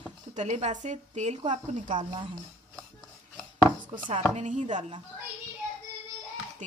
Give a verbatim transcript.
तो तले बाद से तेल को आपको निकालना है, उसको साथ में नहीं डालना।